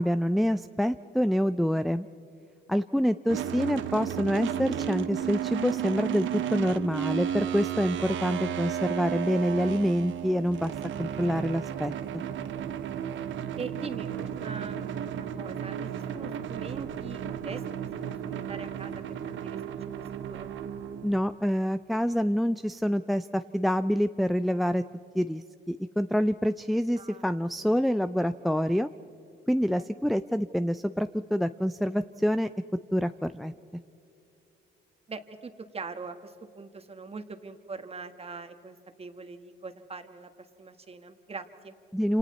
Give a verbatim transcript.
Cambiano né aspetto né odore. Alcune tossine possono esserci anche se il cibo sembra del tutto normale, per questo è importante conservare bene gli alimenti e non basta controllare l'aspetto. E dimmi un'ultima cosa, esistono strumenti o test che si possono usare a casa per capire se il cibo è sicuro? No, ehm, a casa non ci sono test affidabili per rilevare tutti i rischi. I controlli precisi si Ah, fanno solo in laboratorio, quindi la sicurezza dipende soprattutto da conservazione e cottura corrette. beh, è tutto chiaro, a questo punto sono molto più informata e consapevole di cosa fare nella prossima cena. Grazie. Di